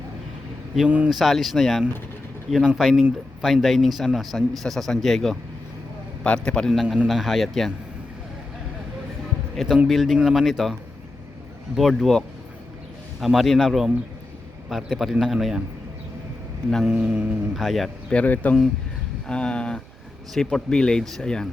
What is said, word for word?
Yung salis na yan, yun ang fine, fine dining sa, ano, sa, sa San Diego. Parte pa rin ng, ano, ng Hyatt yan. Itong building naman ito, Boardwalk, uh, Marina Room, parte pa rin ng ano yan, ng Hyatt. Pero itong uh, Seaport Village, ayan,